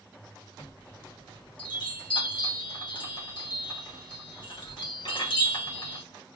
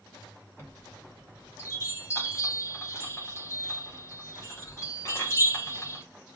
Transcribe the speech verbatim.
(no speech)